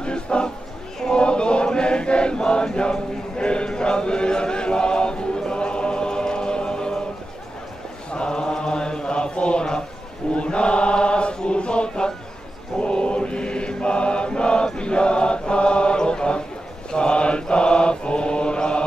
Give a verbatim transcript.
Odore que el mañana, el cadea de la Buda. Salta fora unas cusotas, poli magna pigliata roca, salta fora.